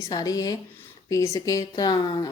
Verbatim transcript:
ਸਾਰੀ ਇਹ ਪੀਸ ਕੇ ਤਾਂ